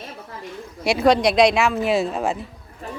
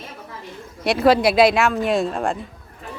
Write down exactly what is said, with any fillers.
เห็นคนอยากได้น้ำเยิงแล้วบัดนี้